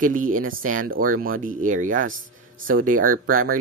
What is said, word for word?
in a sand or muddy areas. So they are primarily